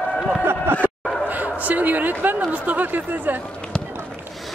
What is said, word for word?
Şey yönetmen de Mustafa Kösecer.